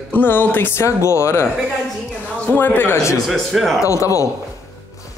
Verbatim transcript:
Não, tem que ser agora. Não é pegadinha, não. Não é pegadinha. Você vai se ferrar. Então, tá bom.